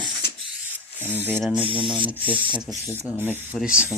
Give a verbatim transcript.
কারণ বেরানোর জন্য অনেক চেষ্টা করছে, তো অনেক পরিশ্রম।